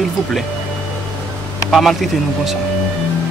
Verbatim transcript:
S'il vous plaît, pas maltraiter nous comme ça.